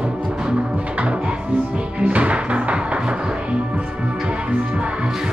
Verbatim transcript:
As the speakers